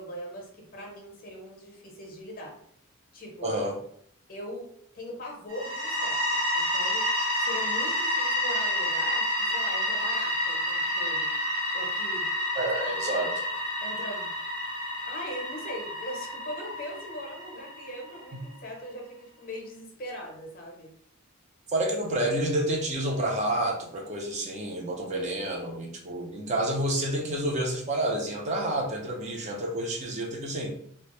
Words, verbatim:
problemas que pra mim seriam muito difíceis de lidar. Tipo, Aham. eu tenho pavor de inseto, então seria muito difícil morar num lugar que, sei lá, entra barata o tempo todo, ou que É, exato. entra ai, eu não sei, eu acho quando eu penso em morar num lugar que entra muito inseto, eu já fico, tipo, meio desesperada, sabe. Fora que no prédio eles detetizam pra rato, pra coisa assim, botam veneno e, tipo, em casa você tem que resolver essas paradas. E entra rato, entra bicho, entra coisa esquisita que, assim,